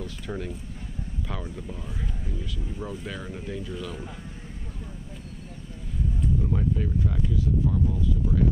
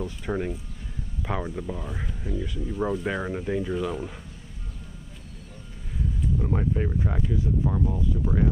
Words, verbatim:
Turning powered the bar, and you, you rode there in a danger zone. One of my favorite tractors at Farmall Super M.